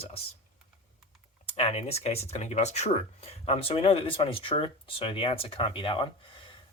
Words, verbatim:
us. And in this case, it's going to give us true. Um, so we know that this one is true, so the answer can't be that one.